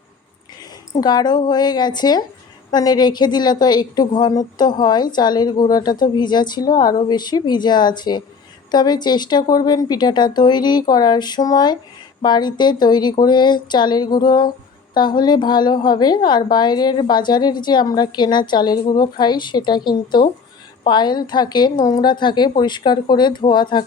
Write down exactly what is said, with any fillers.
গাঢ় হয়ে গেছে, মানে রেখে দিলে তো একটু ঘনত্ব হয়। চালের গুঁড়োটা তো ভিজা ছিল, আরও বেশি ভিজা আছে। তবে চেষ্টা করবেন পিঠাটা তৈরি করার সময় বাড়িতে তৈরি করে চালের গুঁড়ো, তাহলে ভালো হবে। আর বাইরের বাজারের যে আমরা কেনা চালের গুঁড়ো খাই সেটা কিন্তু পায়েল থাকে, নোংরা থাকে, পরিষ্কার করে ধোয়া থাকে।